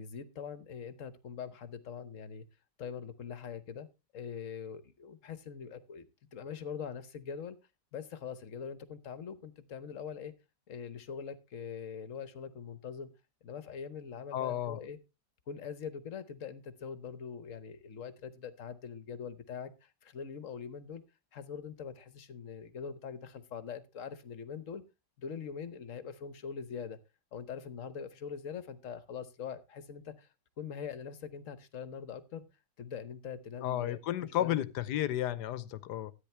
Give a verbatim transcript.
يزيد طبعًا آآ أنت هتكون بقى محدد طبعًا يعني timer لكل حاجة كده آآ بحيث إن يبقى ك تبقى ماشي برضه على نفس الجدول، بس خلاص الجدول اللي أنت كنت عامله كنت بتعمله الأول إيه، آآ لشغلك اللي هو شغلك المنتظم، إنما في أيام العمل آه، بقى اللي هو آه. إيه، تكون أزيد وكده تبدأ إن أنت تزوّد برضه يعني الوقت ده تبدأ تعدّل الجدول بتاعك في خلال اليوم أو اليومين دول، بحيث برضه أنت ما تحسّش إن الجدول بتاعك دخل في بعض، لأ أنت تبقى عارف إن اليومين دول، دول اليومين اللي هيبقى فيهم شغل زيادة، أو أنت عارف النهارده هيبقى في شغل زيادة فأنت خلاص اللي هو بحيث إن أنت تكون مهيأ لنفسك أنت هتشتغل النهارده أكتر، تبدأ إن أنت تنام آه، يكون تشتغل قابل للتغيير يعني قصدك آه.